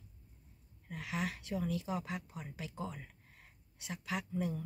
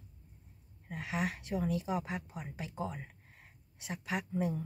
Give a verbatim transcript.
นะคะช่วงนี้ก็พักผ่อนไปก่อนสักพักหนึ่ง